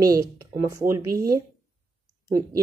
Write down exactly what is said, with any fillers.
make ومفعول به